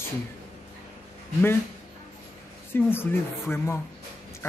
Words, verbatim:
Mais si vous voulez vraiment